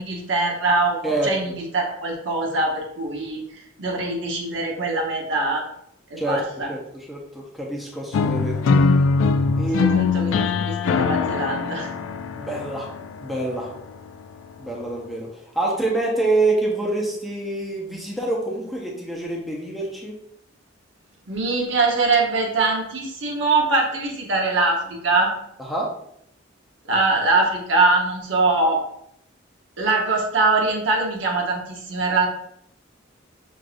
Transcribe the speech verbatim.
Inghilterra o c'è in Certo, Inghilterra qualcosa per cui dovrei decidere quella meta e certo, basta. certo, certo, capisco assolutamente. E Appunto mi preferisco la Nuova Zelanda. bella, bella, bella davvero. Altre mete che vorresti visitare o comunque che ti piacerebbe viverci? Mi piacerebbe tantissimo, a parte visitare l'Africa, Ah, La- l'Africa, non so, la costa orientale mi chiama tantissimo, in realtà